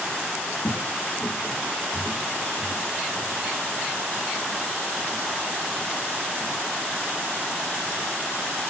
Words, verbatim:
(no speech)